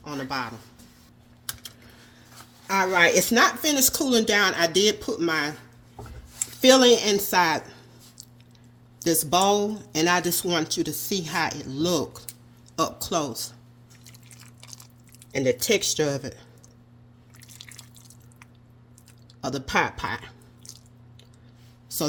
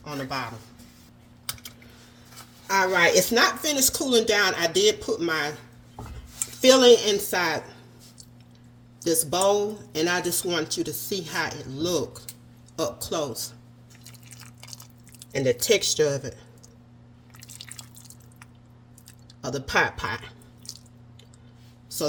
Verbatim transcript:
on the bottom. All right, it's not finished cooling down. I did put my filling inside this bowl, and I just want you to see how it looks up close and the texture of it, of the pot pie. So